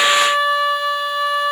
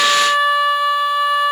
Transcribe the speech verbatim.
(no speech)